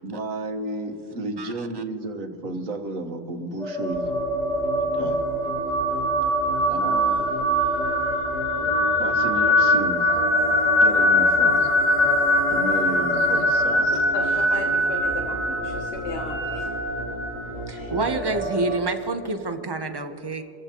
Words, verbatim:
My legendary Protagoras of Makumbusho is died. Um, my senior sim, get a new voice. Premier new voice. Why are you guys hating? My phone came from Canada, okay?